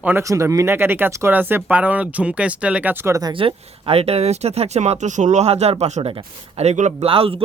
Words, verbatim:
অনেক সুন্দর মিনাকারি কাজ করা আছে, পাড়া অনেক ঝুমকা স্টাইলে কাজ করা থাকছে। আর এটা রেঞ্জটা থাকছে মাত্র ষোলো হাজার পাঁচশো টাকা। আর এগুলো ব্লাউজ